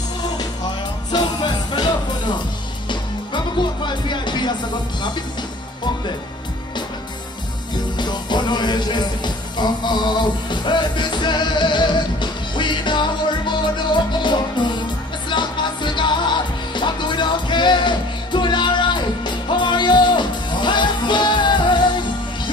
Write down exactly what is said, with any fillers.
So first, my love for now. I'm going to go up by V I P as I got a bit up there. You don't want no interest. Uh-oh. Let me say, we now worry about no more. As long as we got, I'm doing okay, doing alright. How are you? I'm fine.